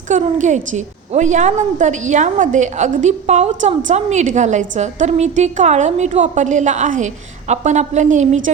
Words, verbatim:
करून घ्यायची व यानंतर यामध्ये अगदी पाव चमचा मीठ घालायचं। तर मी ते काळं मीठ वापरलेलं आहे। आपण आपल्या नेहमीच्या